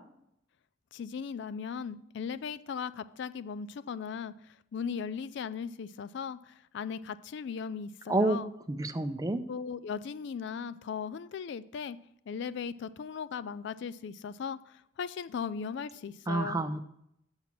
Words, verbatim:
지진이 나면 엘리베이터가 갑자기 멈추거나 문이 열리지 않을 수 있어서 안에 갇힐 위험이 어우, 있어요. 그 무서운데? 또 여진이나 더 흔들릴 때 엘리베이터 통로가 망가질 수 있어서 훨씬 더 위험할 수 있어요. 아하.